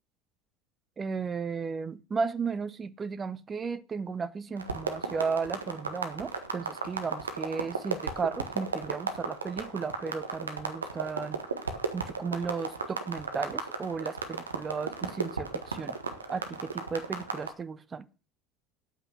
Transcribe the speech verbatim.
Eh, más o menos sí, pues digamos que tengo una afición como hacia la Fórmula uno, entonces que digamos que si es de carros me tiende a gustar la película, pero también me gustan mucho como los documentales o las películas de ciencia ficción. ¿A ti qué tipo de películas te gustan?